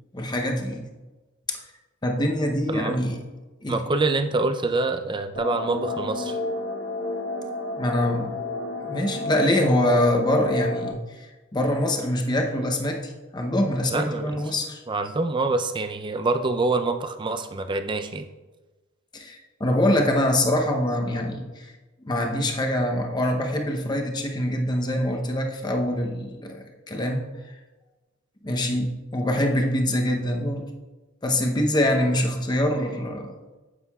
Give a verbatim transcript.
والحاجات ال... فالدنيا دي طب ما يعني ما إيه. كل اللي انت قلته ده آه، تبع المطبخ المصري. ما أنا ماشي، لا ليه هو بر يعني بره مصر مش بياكلوا الأسماك دي؟ عندهم الأسماك دي لا بره مصر. ما عندهم اه، بس يعني برضه جوه المطبخ المصري ما بعدناش يعني. أنا بقول لك أنا الصراحة ما يعني ما عنديش حاجة، وأنا بحب الفرايد تشيكن جدا زي ما قلت لك في أول الكلام. ماشي، وبحب البيتزا جدا برضه، بس البيتزا يعني مش اختيار